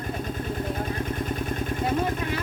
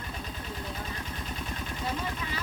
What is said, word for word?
แต่เมื่อเช้า